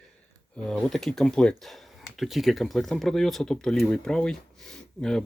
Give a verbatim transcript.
Ось такий комплект. Тут тільки комплектом продається, тобто лівий, правий.